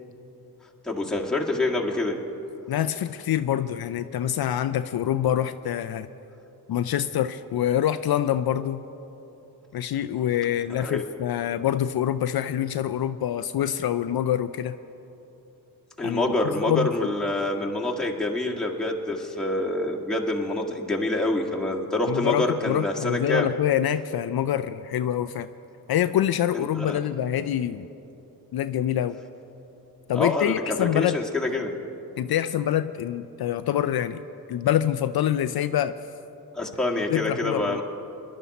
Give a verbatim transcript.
طب وسافرت فين قبل كده؟ لا أنا سافرت كتير برضو، يعني انت مثلا عندك في اوروبا رحت آه، مانشستر، ورحت لندن برضو. ماشي، طب حلو. ولافف آه، برضو في اوروبا شويه حلوين، شرق اوروبا سويسرا والمجر وكده. انا المجر بحب المجر من برضو. ال- من المناطق الجميلة بجد، في بجد من المناطق الجميلة قوي كمان. انت رحت انا بصراحه مجر كنت كان بروح سنة زياره كام؟ لاخويا هناك، فالمجر حلوه قوي فعلا. هي كل شرق انت اوروبا ده بيبقى هادي، بلاد جميله قوي. طب انت اه ايه احسن كفاكيشنز بلد؟ كده كده. انت ايه احسن بلد انت يعتبر يعني البلد المفضله اللي سايبه اسبانيا كده ذكرى كده حلوه بقى. معاك؟